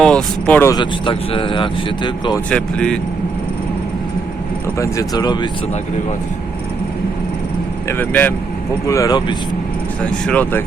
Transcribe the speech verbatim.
O, sporo rzeczy, także jak się tylko ociepli, to będzie co robić, co nagrywać. Nie wiem, miałem w ogóle robić ten środek